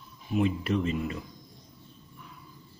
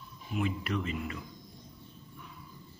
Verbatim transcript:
মধ্যবিন্দু।